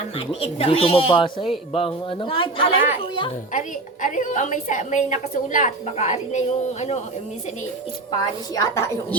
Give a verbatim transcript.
Dito mabasa eh, ibang ano? Kahit alam kuya. Ari, ari, oh, may, may nakasulat. Baka ari na yung ano, minsan eh, Spanish yata yung